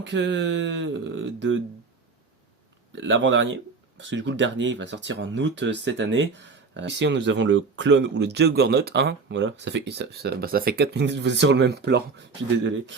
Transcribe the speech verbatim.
euh, de l'avant-dernier, parce que du coup le dernier il va sortir en août cette année. Euh, ici nous avons le clone ou le Juggernaut un, voilà, ça fait ça, ça, bah, ça fait quatre minutes que vous êtes sur le même plan, je suis désolé.